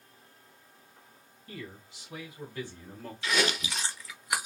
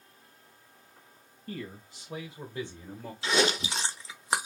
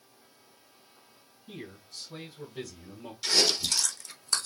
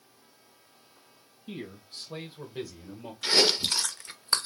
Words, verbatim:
Here, slaves were busy in a multitude.